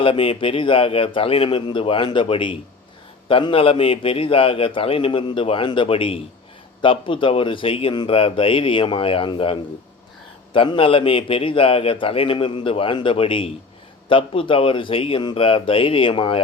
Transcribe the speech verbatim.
தன்னலமே பெரிதாக தலை நிமிர்ந்து வாழ்ந்தபடி தன்னலமே பெரிதாக தலை நிமிர்ந்து வாழ்ந்தபடி தப்பு தவறு செய்கின்றார் தைரியமாய் ஆங்காங்கு. தன்னலமே பெரிதாக தலை நிமிர்ந்து வாழ்ந்தபடி தப்பு தவறு செய்கின்றார் தைரியமாய்